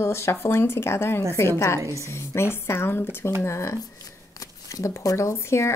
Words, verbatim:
little shuffling together and that create that amazing. nice sound between the the portals here.